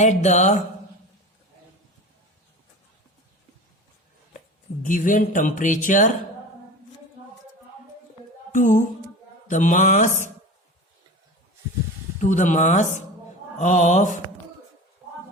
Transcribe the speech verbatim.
At the given temperature to the mass to the mass of